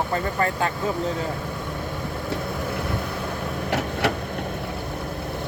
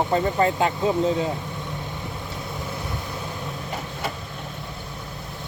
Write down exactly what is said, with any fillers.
ไปไม่ไปตักเพิ่มเลยเด้อ